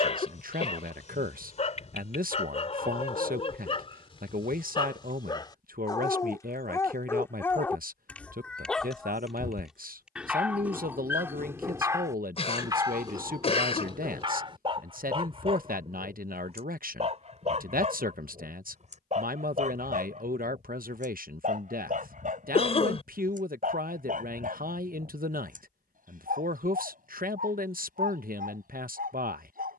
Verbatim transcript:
senses and trembled at a curse, and this one, falling so pent, like a wayside omen, to arrest me ere I carried out my purpose, took the pith out of my legs. Some news of the lugger in Kit's Hole had found its way to Supervisor Dance, and set him forth that night in our direction. And to that circumstance, my mother and I owed our preservation from death. Down went Pew with a cry that rang high into the night, and the four hoofs trampled and spurned him and passed by.